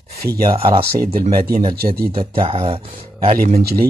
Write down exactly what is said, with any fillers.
في رصيد المدينة الجديدة تاع علي منجلي.